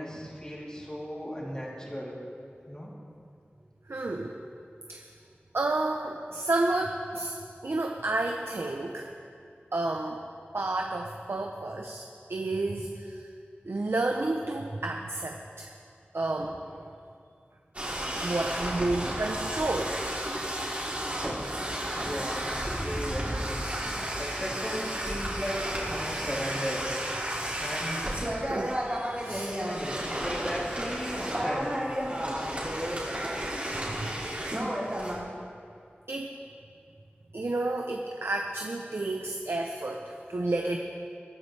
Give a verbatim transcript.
feels so unnatural, you know. Hmm. Um, somewhat, you know, I think um, part of purpose is learning to accept um, what we don't control. Yeah, very well said. Acceptance feels like, you know, surrender. And yes, exactly strength. It, you know, it actually takes effort to let it